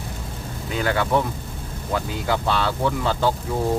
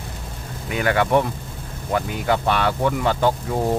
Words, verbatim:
นี่แหละครับผมวันนี้ก็ป่าก้นมาตกอยู่